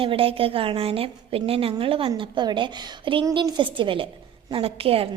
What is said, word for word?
ഇവിടെയൊക്കെ കാണാൻ. പിന്നെ ഞങ്ങൾ വന്നപ്പോൾ ഇവിടെ ഒരു ഇന്ത്യൻ ഫെസ്റ്റിവൽ നടക്കുകയായിരുന്നു.